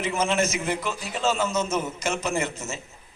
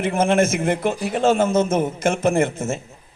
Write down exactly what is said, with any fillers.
ಮನ್ನಣೆ ಸಿಗಬೇಕು, ಹೀಗೆಲ್ಲ ನಮ್ಮದೊಂದು ಕಲ್ಪನೆ ಇರ್ತದೆ.